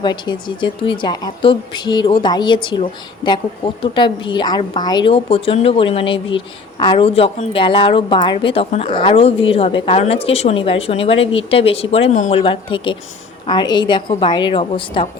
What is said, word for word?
পাঠিয়েছি যে তুই যা। এত ভিড়, ও দাঁড়িয়েছিল, দেখো কতটা ভিড়, আর বাইরেও প্রচণ্ড পরিমাণে ভিড়। আরও যখন বেলা আরও বাড়বে তখন আরও ভিড় হবে, কারণ আজকে শনিবার, শনিবারে ভিড়টা বেশি পড়ে মঙ্গলবার থেকে। আর এই দেখো বাইরের অবস্থা,